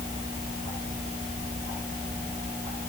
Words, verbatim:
(no speech)